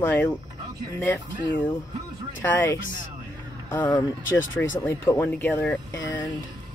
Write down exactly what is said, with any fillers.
My nephew, Tice, um, just recently put one together, and